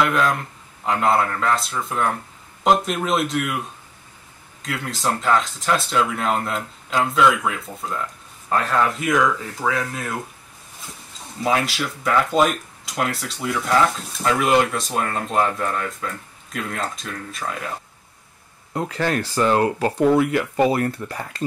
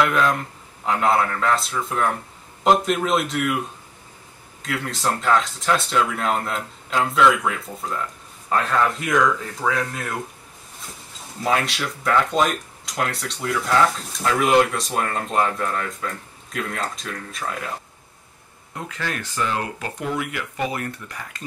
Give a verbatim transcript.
them. I'm not an ambassador for them, but they really do give me some packs to test every now and then, and I'm very grateful for that. I have here a brand new Mindshift backlight twenty-six liter pack. I really like this one, and I'm glad that I've been given the opportunity to try it out. Okay, so before we get fully into the packing